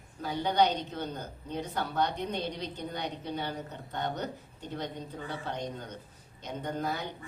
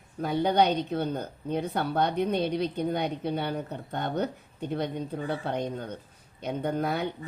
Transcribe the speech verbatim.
നല്ലതായിരിക്കുമെന്ന്, നീ ഒരു സമ്പാദ്യം നേടിവെക്കുന്നതായിരിക്കും എന്നാണ് കർത്താവ് തിരുവചനത്തിലൂടെ പറയുന്നത്. എന്തെന്നാൽ